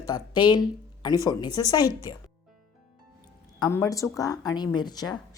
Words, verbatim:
आता तेल आणि फोडणीचं साहित्य. आंबट चुका आणि मिरच्या